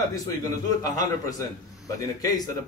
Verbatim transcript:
This way you're going to do it one hundred percent. But in a case that the